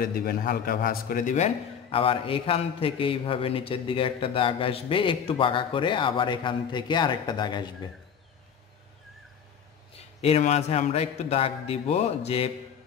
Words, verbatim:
দিবেন, হালকা ভাঁজ করে দিবেন। আবার এখান থেকে এইভাবে নিচের দিকে একটা দাগ আসবে একটু বাঁকা করে, আবার এখান থেকে আরেকটা দাগ আসবে। এর মাঝে আমরা একটু দাগ দিব যে